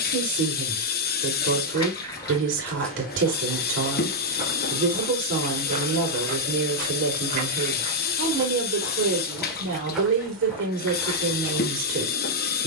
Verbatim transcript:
Kissing him, said Torchwood to his heart the testing time. The visible sign that another was nearer to letting him hear. How many of the clergy now believe the things they put their names to?